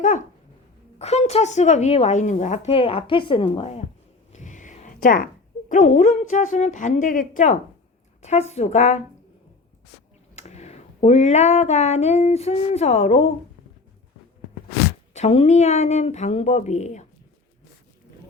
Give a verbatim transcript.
큰 차수가 위에 와 있는 거야. 앞에, 앞에 쓰는 거예요. 자, 그럼 오름차수는 반대겠죠? 차수가 올라가는 순서로 정리하는 방법이에요.